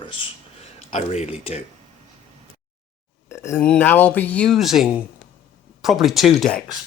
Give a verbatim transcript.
I really do. Now I'll be using probably two decks